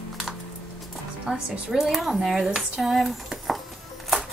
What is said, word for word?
This plastic's really on there this time.